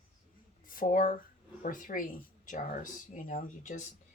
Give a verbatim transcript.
four or three jars. You know, you just